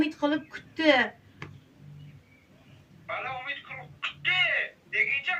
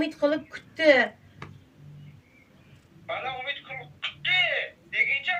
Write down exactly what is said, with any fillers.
umid qilib kutdi. Ana umid qilib kutdi deguncha